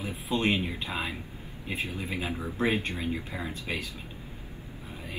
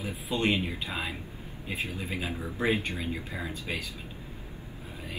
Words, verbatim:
Live fully in your time if you're living under a bridge or in your parents' basement.